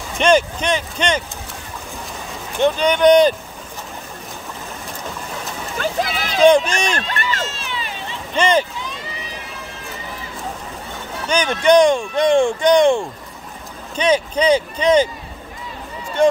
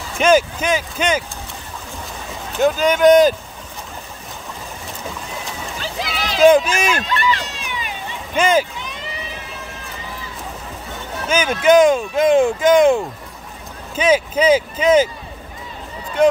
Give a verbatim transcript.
Kick, kick, kick. Go, David. Let's go, D. Kick. David, go, go, go. Kick, kick, kick. Let's go.